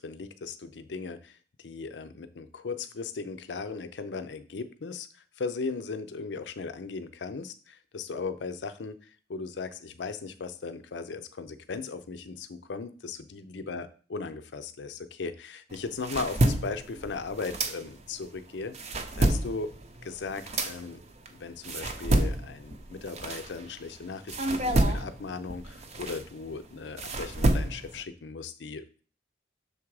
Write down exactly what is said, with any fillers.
drin liegt, dass du die Dinge, die, ähm, mit einem kurzfristigen, klaren, erkennbaren Ergebnis versehen sind, irgendwie auch schnell angehen kannst, dass du aber bei Sachen, wo du sagst: „Ich weiß nicht, was dann quasi als Konsequenz auf mich hinzukommt“, dass du die lieber unangefasst lässt. Okay, wenn ich jetzt noch mal auf das Beispiel von der Arbeit, ähm, zurückgehe, da hast du gesagt, ähm, wenn zum Beispiel ein Mitarbeiter eine schlechte Nachricht kriegt, Umbrella. eine Abmahnung oder du 'ne Abrechnung an deinen Chef schicken musst, die